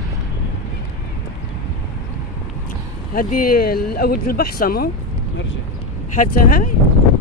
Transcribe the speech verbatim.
هذه الأود البحصة مو؟ حتى هاي